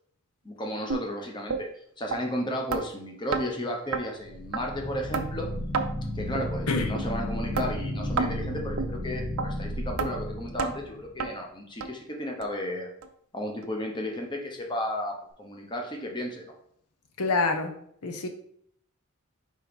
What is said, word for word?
como nosotros básicamente. O sea, se han encontrado pues microbios y bacterias en Marte, por ejemplo, que claro, pues no se van a comunicar y no son muy inteligentes, pero yo creo que la estadística pura, lo que te comentaba antes, yo creo que en algún sitio sí que tiene que haber algún tipo de vida inteligente que sepa comunicarse y que piense, ¿no? Claro, y sí.